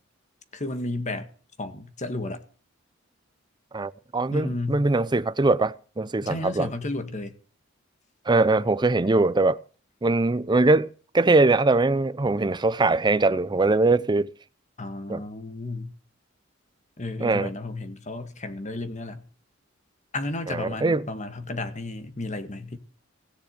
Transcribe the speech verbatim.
คือมันมีแบบของจรวดอะอ่าอ๋อมันอืมมันเป็นหนังสือพับจรวดปะหนังสือสใช่อนพับเหรอ หนังสือพับจรวดเลยเออเออผมเคยเห็นอยู่แต่แบบมันมันก็ก็เท่นะแต่แม่งผมเห็นเขาขายแพงจัดเลยผมก็เลยไม่ได้ซื้ออ๋แบบอเออเออเหมือนนะผมเห็นเขาแข่งกันด้วยเล่มเนี้ยแหละอันแล้วนอกอ่าจากประมาณเอ้ยประมาณพับกระดาษนี่มีอะไรอีกไหมพี่